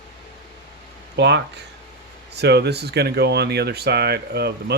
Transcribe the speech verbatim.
block. So this is going to go on the other side of the